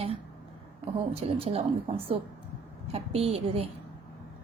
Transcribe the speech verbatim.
โอ้โหเฉลิมฉลองมีความสุขแฮปปี้ดูดิ